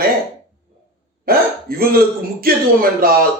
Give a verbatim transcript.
இவங்களுக்கு முக்கியத்துவம் என்றால்